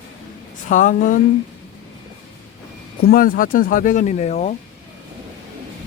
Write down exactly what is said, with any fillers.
상은 구만 사천사백 원이네요.